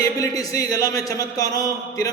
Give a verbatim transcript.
abilities இது எல்லாமே சமத்காரம் திறமை